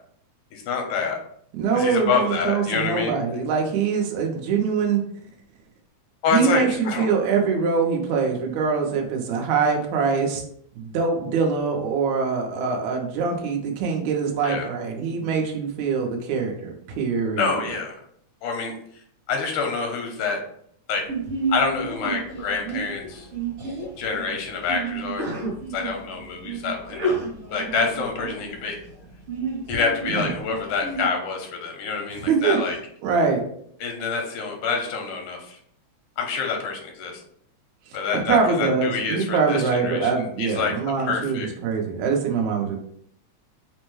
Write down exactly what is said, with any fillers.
He's not that. No, 'Cause he's above that, you know what I mean? nobody. Like, he's a genuine Well, it's he makes like, you I don't feel every role he plays, regardless if it's a high-priced dope dealer or a a a junkie that can't get his life Yeah. right. He makes you feel the character, No, period. yeah. Well, I mean, I just don't know who's that like, I don't know who my grandparents' generation of actors are, 'cause I don't know movies that you know, like, that's the only person he could be. He'd have to be like whoever that guy was for them, you know what I mean? Like, that, like Right. and then that's the only but I just don't know enough. I'm sure that person exists, but He that that 'cause probably that's who does. he is He's for probably this right, but I generation, he's yeah, like my the mom, she was perfect crazy. I just think my mom was just